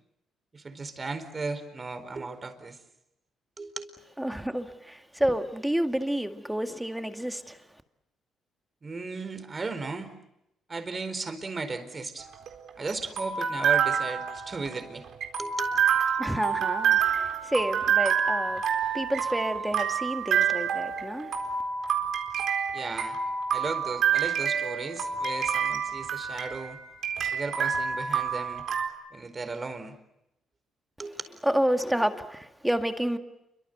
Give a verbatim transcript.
If it just stands there, no, I'm out of this. Oh, so do you believe ghosts even exist? Hmm, I don't know. I believe something might exist. I just hope it never decides to visit me. Haha. Same, but uh, people swear they have seen things like that, no? Yeah, I like those. I like those stories where someone sees a shadow figure passing behind them when they're alone. Oh, oh, stop. You're making